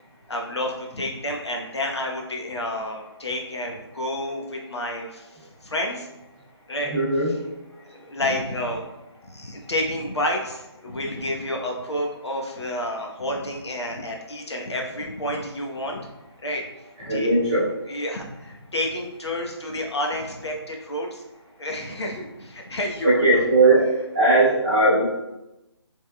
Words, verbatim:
I would love to take them, and then I would uh, take and go with my f- friends, right? Like uh, taking bikes will give you a perk of uh, halting a- at each and every point you want, right? Ta- Adventure. yeah, taking tours to the unexpected roads. You would Okay, love. so as uh,